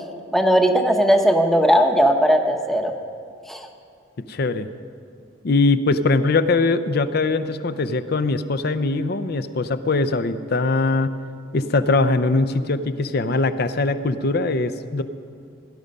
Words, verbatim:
Bueno, ahorita está haciendo el segundo grado, ya va para tercero. Qué chévere. Y pues, por ejemplo, yo acá, vivo- yo acá vivo antes, como te decía, con mi esposa y mi hijo. Mi esposa, pues, ahorita está trabajando en un sitio aquí que se llama la Casa de la Cultura. Es